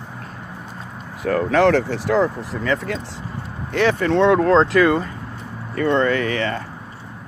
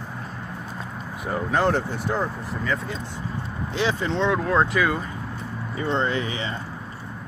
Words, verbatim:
So, note of historical significance. If in World War Two you were a uh,